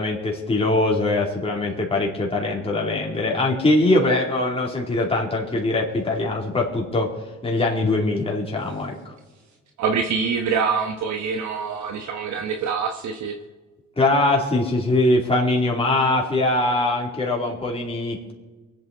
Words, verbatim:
veramente stiloso e ha sicuramente parecchio talento da vendere. Anche io ne ho sentito tanto anch'io di rap italiano, soprattutto negli anni duemila, diciamo, ecco. Fabri Fibra, un pochino, diciamo, grandi classici. Classici, sì, Flaminio Mafia, anche roba un po' di nicchia.